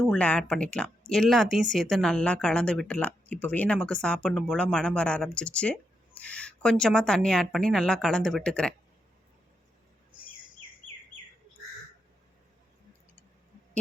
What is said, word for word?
உள்ளே ஆட் பண்ணிக்கலாம். எல்லாத்தையும் சேர்த்து நல்லா கலந்து விட்டுடலாம். இப்போவே நமக்கு சாப்பிடணும் போல் மனம் வர ஆரம்பிச்சிருச்சு. கொஞ்சமாக தண்ணி ஆட் பண்ணி நல்லா கலந்து விட்டுக்கிறேன்.